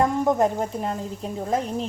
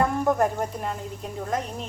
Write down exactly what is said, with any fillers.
കുഴമ്പ് പരുവത്തിനാണ് ഇരിക്കേണ്ടിയുള്ള. ഇനി